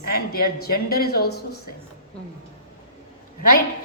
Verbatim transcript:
and their gender is also same. Mm. Right?